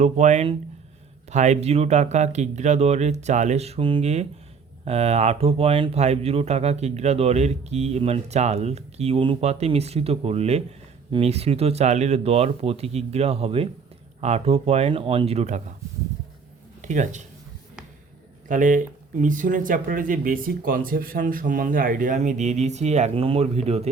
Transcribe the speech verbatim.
Zero point five zero টাকা কিগ্রা দরের চালের সঙ্গে আঠেরো পয়েন্ট ফাইভ জিরো টাকা কিগ্রা দরের কি মানে চাল কি অনুপাতে মিশ্রিত করলে মিশ্রিত চালের দর প্রতি কিগ্রা হবে আঠেরো পয়েন্ট ওয়ান জিরো টাকা। ঠিক আছে, তাহলে মিশ্রণের চ্যাপ্টারে যে বেসিক কনসেপশন সম্বন্ধে আইডিয়া আমি দিয়ে দিয়েছি এক নম্বর ভিডিওতে।